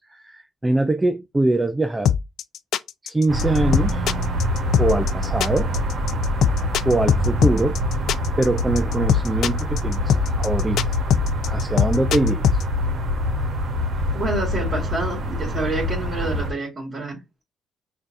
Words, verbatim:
Imagínate que pudieras viajar quince años o al pasado o al futuro, pero con el conocimiento que tienes ahorita. ¿Hacia dónde te irías? Pues hacia el pasado, ya sabría qué número de lotería comprar.